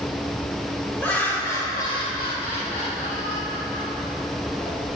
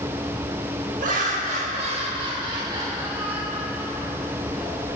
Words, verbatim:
(no speech)